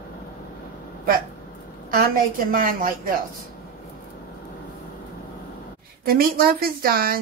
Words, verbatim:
But I'm making mine like this. The meatloaf is done.